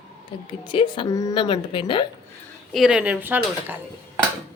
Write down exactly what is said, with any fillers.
తగ్గించి సన్న మంట పైన ఇరవై నిమిషాలు ఉడకాలి.